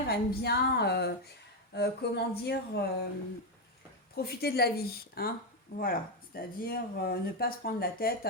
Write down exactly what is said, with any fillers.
aime bien, euh, euh, comment dire, euh, profiter de la vie, hein, voilà, c'est-à-dire euh, ne pas se prendre la tête